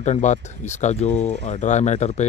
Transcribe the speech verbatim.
important बात इसका जो ड्राई मैटर पे